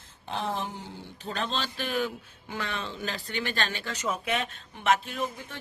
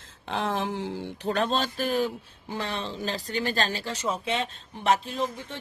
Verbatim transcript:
थोड़ा बहुत नर्सरी में जाने का शौक है। बाकी लोग भी तो